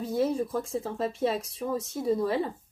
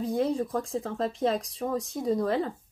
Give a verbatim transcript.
Je crois que c'est un papier action aussi de Noël.